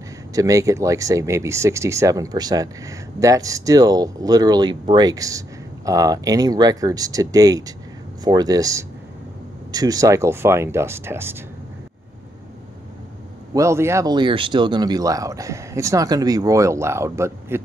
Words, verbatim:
to make it like, say, maybe sixty-seven percent, that still literally breaks uh, any records to date for this two-cycle fine dust test. Well, the Avalere is still going to be loud. It's not going to be royal loud, but it